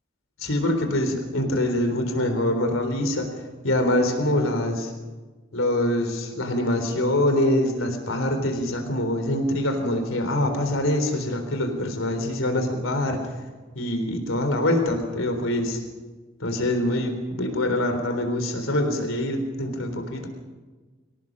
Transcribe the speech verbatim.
Sí, porque pues en tres D es mucho mejor, más realista y además como las, los, las animaciones, las partes y esa como esa intriga como de que ah, va a pasar eso, será que los personajes sí se van a salvar y, y toda la vuelta, pero pues no sé, es muy, muy buena la verdad, me gusta, o sea, me gustaría ir dentro de poquito.